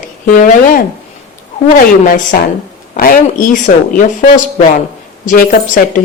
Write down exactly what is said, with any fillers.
Here I am. Who are you, my son? I am Esau, your firstborn, Jacob said to